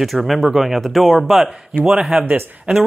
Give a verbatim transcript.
to remember going out the door, but you want to have this. And the